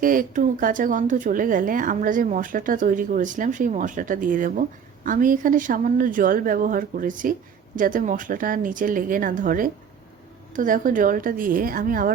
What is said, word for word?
একটু কাঁচা গন্ধ চলে গেলে আমরা যে মশলাটা তৈরি করেছিলাম সেই মশলাটা দিয়ে দেব। আমি এখানে সামান্য জল ব্যবহার করেছি যাতে মশলাটা নিচে লেগে না ধরে। তো দেখো জলটা দিয়ে আমি আবার